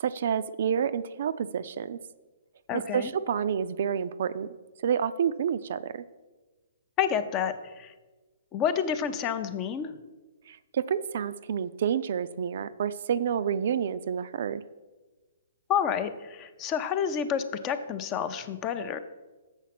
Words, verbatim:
such as ear and tail positions. And Okay. social bonding is very important, so they often groom each other. I get that. What do different sounds mean? Different sounds can mean danger is near or signal reunions in the herd. All right. So, how do zebras protect themselves from predator?